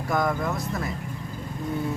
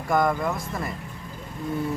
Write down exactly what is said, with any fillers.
ఒక వ్యవస్థనే ఈ